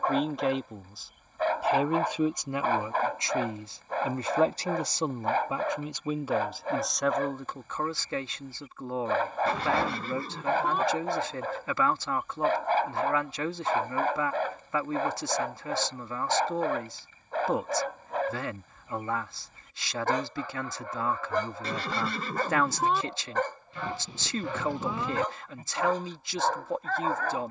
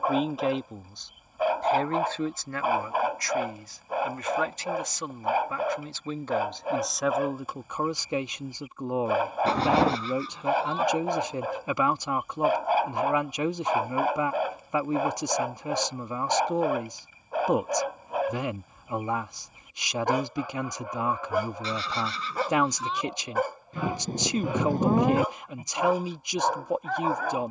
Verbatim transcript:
Green Gables, peering through its network of trees and reflecting the sunlight back from its windows in several little coruscations of glory. Ben wrote to her Aunt Josephine about our club, and her Aunt Josephine wrote back that we were to send her some of our stories. But then, alas, shadows began to darken over their path, down to the kitchen. It's too cold up here, and tell me just what you've done.